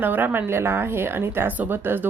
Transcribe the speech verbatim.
नवरा मांडलेला आहे आणि त्यासोबतच